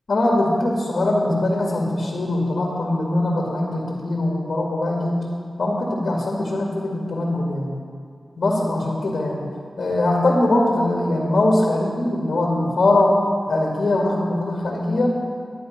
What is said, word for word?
انا الدفاتر الصغيره بالنسبه لي اسهل في الشيل والتنقل، لان انا بتنقل كتير وبروح وباجي، فممكن تبقى احسن لي شويه في فكره التنقل يعني. بس عشان كده يعني آه، هحتاج له برضه خل- يعني ماوس خارجي اللي هو الفاره خارجيه وداخل المفاتيح خارجيه.